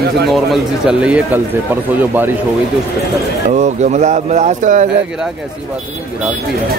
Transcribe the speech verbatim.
Normal सी चल रही है कल से, परसों जो बारिश हो गई थी उस चक्कर में। ओके, मतलब मतलब आज तो गिराक ऐसी बात है, गिराक भी है।